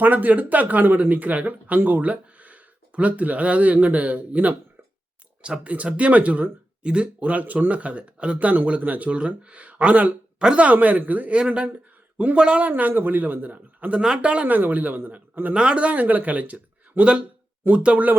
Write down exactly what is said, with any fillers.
பணத்தை எடுத்தால் காணும் என்று நிற்கிறார்கள் அங்கே உள்ள புலத்தில். அதாவது எங்களோட இனம் சத்திய சத்தியமாக சொல்கிறேன், இது ஒரு ஆள் சொன்ன கதை, அதைத்தான் உங்களுக்கு நான் சொல்கிறேன். ஆனால் பரிதாபமாக இருக்குது. ஏனென்றால் உங்களால் நாங்கள் வெளியில் வந்தாங்க, அந்த நாட்டால் நாங்கள் வெளியில் வந்தாங்க, அந்த நாடு தான் எங்களை கலைச்சது. முதல் மூத்த உள்ள